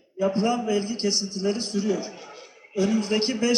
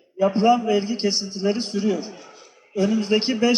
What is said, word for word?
Yapılan vergi kesintileri sürüyor. Önümüzdeki beş